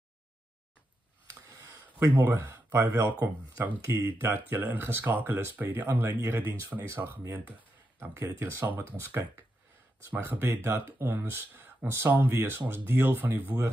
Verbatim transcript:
Goeiemôre, baie welkom. Dankie dat julle ingeskakel is by die aanlyn erediens van S A Gemeente. Dankie dat julle saam met ons kyk. Dit is my gebed dat ons ons saam wees, ons deel van die woord